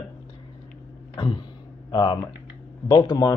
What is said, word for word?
um, both the monsters